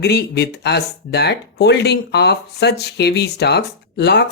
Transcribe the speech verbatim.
agree with us that holding of such heavy stocks locks